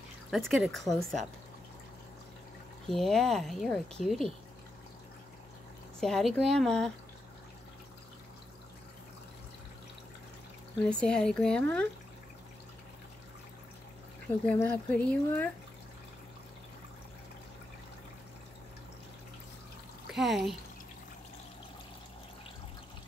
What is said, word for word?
Let's get a close-up. Yeah, you're a cutie. Say hi to Grandma. Want to say hi to Grandma? Show Grandma how pretty you are? Okay.